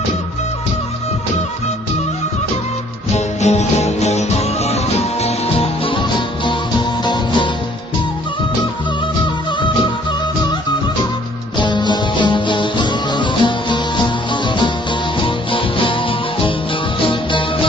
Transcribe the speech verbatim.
(no speech)